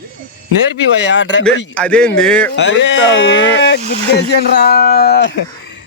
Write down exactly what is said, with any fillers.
నేర్పివయ్యా అదేంది గుద్దేసిండ్రా